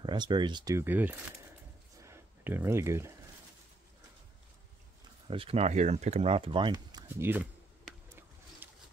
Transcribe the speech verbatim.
Raspberries do good. They're doing really good. I just come out here and pick them right off the vine and eat them.